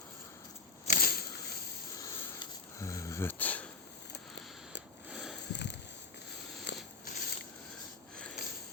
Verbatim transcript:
Evet.